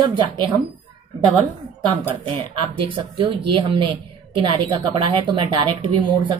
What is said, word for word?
तब जाके हम डबल काम करते हैं। आप देख सकते हो ये हमने किनारे का कपड़ा है तो मैं डायरेक्ट भी मोड़ सकती